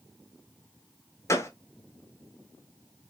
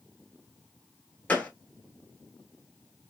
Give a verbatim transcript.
(no speech)